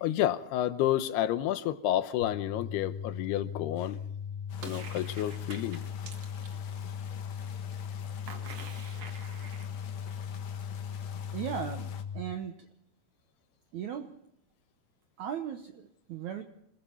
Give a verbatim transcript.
Uh, yeah, uh, those aromas were powerful and you know gave a real Goan, you know, cultural feeling. Yeah, and you know, I was very